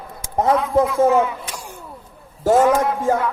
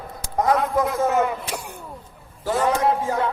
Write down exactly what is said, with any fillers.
পাঁচ বছৰত দহ লাখ বিয়া